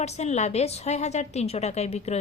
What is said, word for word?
percent লাভে ছয় হাজার তিনশো টাকায় বিক্রয়